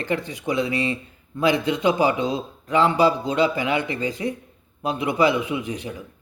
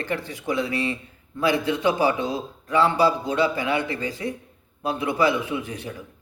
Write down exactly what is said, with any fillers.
Ticket తీసుకోలేదని మరి ఇద్దరితో పాటు రాంబాబు కూడా పెనాల్టీ వేసి వంద రూపాయలు వసూలు చేశాడు.